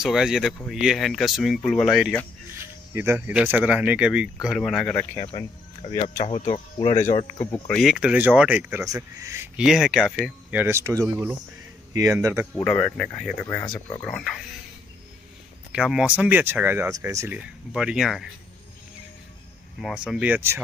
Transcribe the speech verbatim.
So guys ये देखो, ये है इनका स्विमिंग पूल वाला एरिया। इधर इधर शायद रहने के भी घर बना कर रखे हैं अपन। अभी आप चाहो तो पूरा रिजॉर्ट को बुक करो। ये एक तो रिजॉर्ट है एक तरह से। ये है कैफ़े या रेस्टो जो भी बोलो। ये अंदर तक पूरा बैठने का। ये देखो यहाँ से पूरा ग्राउंड। क्या मौसम भी अच्छा गाइस आज का, इसीलिए बढ़िया है। मौसम भी अच्छा।